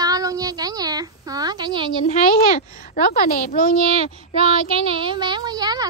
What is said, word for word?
to luôn nha cả nhà. Đó, cả nhà nhìn thấy ha, rất là đẹp luôn nha. Rồi cây này em bán với giá là